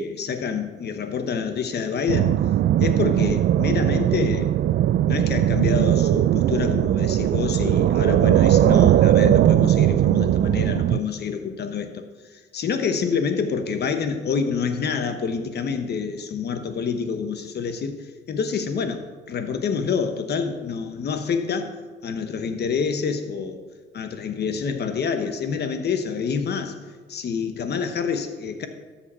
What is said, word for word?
sacan y reportan la noticia de Biden es porque meramente no es que han cambiado su postura, como decís vos, y ahora, bueno, dicen, no, a ver, no podemos seguir informando de esta manera, no podemos seguir ocultando esto, sino que simplemente porque Biden hoy no es nada políticamente, es un muerto político, como se suele decir. Entonces dicen, bueno, reportémoslo, total, no, no afecta a nuestros intereses o a nuestras inclinaciones partidarias, es meramente eso. Y es más, si Kamala Harris... Eh,